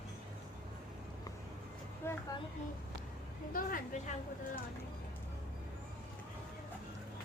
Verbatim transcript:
เมื่อก่อนมึงต้องหันไปทางกูตลอดเลย